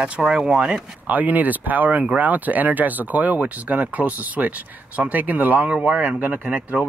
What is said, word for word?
That's where I want it. All you need is power and ground to energize the coil, which is going to close the switch. So I'm taking the longer wire and I'm going to connect it over